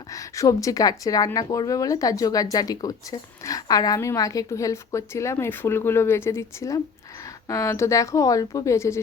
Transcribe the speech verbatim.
সবজি কাটছে, রান্না করবে বলে তার জোগাড়জাটি করছে। আর আমি মাকে একটু হেল্প করছিলাম, এই ফুলগুলো বেচে দিচ্ছিলাম। তো দেখো অল্প বেচেছি,